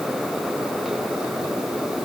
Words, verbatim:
(no speech)